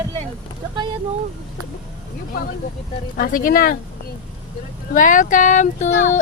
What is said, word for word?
Saka yan o. Ah, sige na. Welcome to